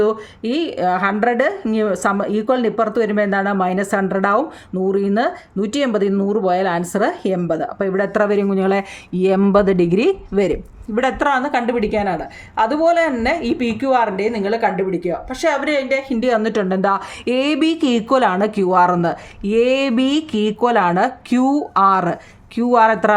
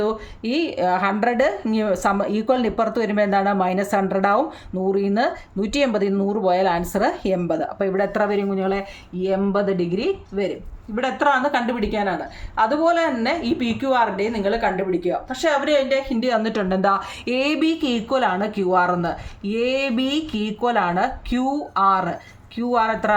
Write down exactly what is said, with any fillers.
ഈ ഹൺഡ്രഡ് സമ ഈക്വലിന് ഇപ്പുറത്ത് വരുമ്പോൾ എന്താണ് മൈനസ് ഹൺഡ്രഡ് ആവും. നൂറിൽ നിന്ന് നൂറ്റി എൺപതിൽ നിന്ന് നൂറ് പോയാൽ ആൻസർ എൺപത്. അപ്പോൾ ഇവിടെ എത്ര വരും കുഞ്ഞുങ്ങളെ? എൺപത് ഡിഗ്രി വരും. ഇവിടെ എത്ര ആണെന്ന് കണ്ടുപിടിക്കാനാണ്. അതുപോലെ തന്നെ ഈ പി ക്യു ആറിൻ്റെയും നിങ്ങൾ കണ്ടുപിടിക്കുക. പക്ഷേ അവർ അതിൻ്റെ ഹിൻഡ് തന്നിട്ടുണ്ട്, എന്താ എ ബിക്ക് ഈക്വലാണ് ക്യു ആർ എന്ന്. എ ബിക്ക് ഈക്വലാണ് ക്യു ആർ. ക്യു ആർ എത്ര